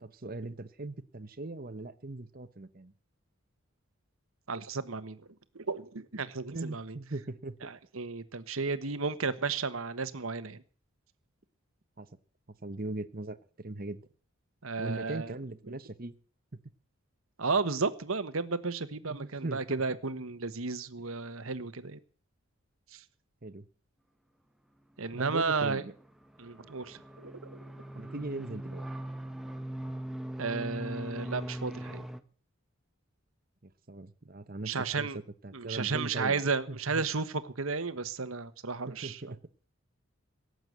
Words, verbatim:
طب سؤال، انت بتحب التمشية ولا لا تنزل تقعد في مكان؟ على حسب مع مين. على حسب تنزل مع مين. يعني التمشية دي ممكن اتمشى مع ناس معينة يعني. حسب حسب دي وجهة نظر احترمها جدا. والمكان اه, كمان اللي تتمشى فيه. آه بالظبط بقى، مكان بقى اتمشى فيه بقى، مكان بقى كده يكون لذيذ وحلو كده يعني. حلو. طب بقول لك انما ايه، مم، قول. ما تيجي ننزل دلوقتي؟ آه لا مش فاضي الحقيقة. يا خسارة، ضيعت على مش نفسك عشان فرصة كنت مش هكسبك عشان بوينت مش اهو. عايزة مش عايز اشوفك وكده يعني، بس انا بصراحة مش